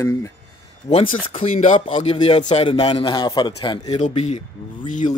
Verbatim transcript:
And once it's cleaned up, I'll give the outside a nine and a half out of ten. It'll be really